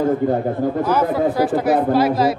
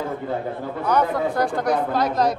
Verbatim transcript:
Ah, success to guys, bike life.